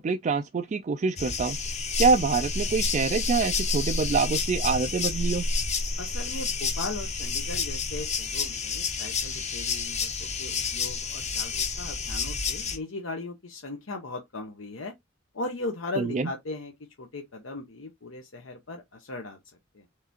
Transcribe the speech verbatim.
Public transport की कोशिश करता हूँ। क्या भारत में कोई शहर है जहाँ ऐसे छोटे बदलावों से आदतें बदली हो? असल में भोपाल और चंडीगढ़ जैसे शहरों में साइकिल रिपेयरिंग, बसों के उपयोग और जागरूकता अभियानों से निजी गाड़ियों की संख्या बहुत कम हुई है। और ये उदाहरण ठीक है। दिखाते हैं कि छोटे कदम भी पूरे शहर पर असर डाल सकते हैं।